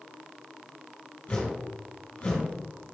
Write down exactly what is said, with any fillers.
(no speech)